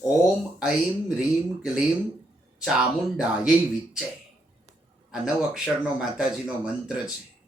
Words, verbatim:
ઓમ M રીમ ક્લીમ ચામુંડાયૈ વિચ્ચે. આ નવ અક્ષરનો માતાજીનો મંત્ર છે.